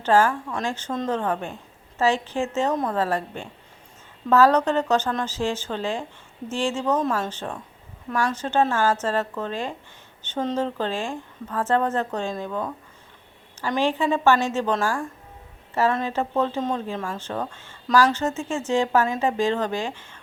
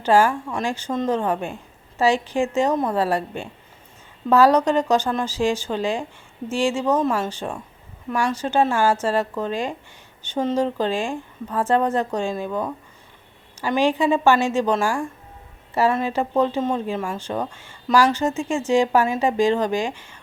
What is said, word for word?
টা অনেক সুন্দর হবে, তাই খেতেও মজা লাগবে। ভালো করে কষানো শেষ হলে দিয়ে দিব মাংস। মাংসটা নাড়াচাড়া করে সুন্দর করে ভাজা ভাজা করে নেব। আমি এখানে পানি দেব না, কারণ এটা পোলট্রি মুরগির মাংস। মাংস থেকে যে পানিটা বের হবে